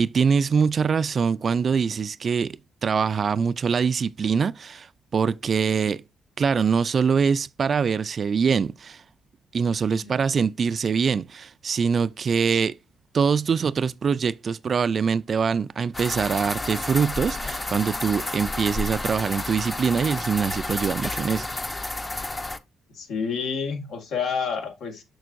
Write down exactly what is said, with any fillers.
Y tienes mucha razón cuando dices que trabaja mucho la disciplina, porque, claro, no solo es para verse bien y no solo es para sentirse bien, sino que todos tus otros proyectos probablemente van a empezar a darte frutos cuando tú empieces a trabajar en tu disciplina y el gimnasio te ayuda mucho en eso. Sí, o sea, pues